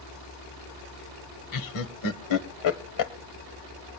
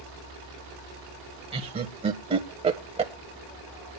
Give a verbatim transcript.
(no speech)